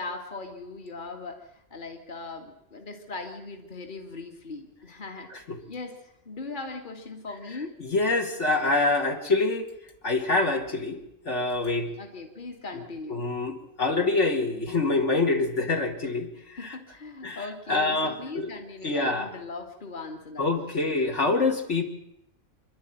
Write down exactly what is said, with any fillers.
Yeah, for you, you have uh, like uh, describe it very briefly. Yes. Do you have any question for me? Yes, I, I actually, I have actually. Uh, wait, Okay, please continue. um, already I in my mind it is there actually. Okay, so Uh, please continue. I would yeah. love to answer that question. Okay. How does people?